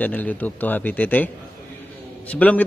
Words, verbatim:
channel YouTube Toha B T T. Sebelum kita